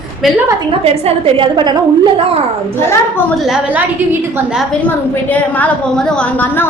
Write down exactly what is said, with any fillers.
வெளில பாத்தீங்கன்னா பெருசா எதுவும் தெரியாது. பட் ஆனா உள்ளதான் விளையாட போகும்போதுல விளையாடிட்டு வீட்டுக்கு வந்தேன். பெரியம்மா ரூம் போயிட்டு மேலே போகும்போது அங்க அண்ணா